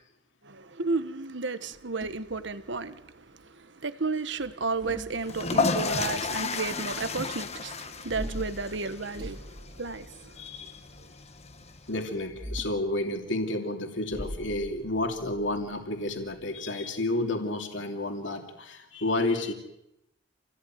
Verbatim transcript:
That's a very important point. Technology should always aim to improve lives and create more opportunities. That's where the real value lies. Definitely. So when you think about the future of A I, what's the one application that excites you the most and one that worries you?